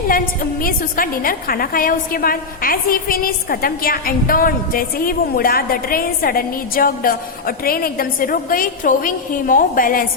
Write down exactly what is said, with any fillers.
Lunch means उसका dinner खाना खाया उसके बाद। एज ही फिनिश खत्म किया एंड टर्न जैसे ही वो मुड़ा द ट्रेन सडनली जग्ड और ट्रेन एकदम से रुक गई थ्रोविंग हिम ऑफ बैलेंस